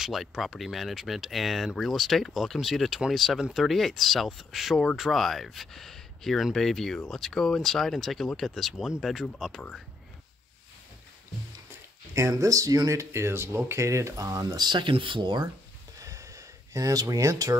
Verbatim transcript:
Light Property Management and Real Estate welcomes you to twenty-seven thirty-eight South Shore Drive here in Bayview. Let's go inside and take a look at this one bedroom upper. And this unit is located on the second floor. And as we enter,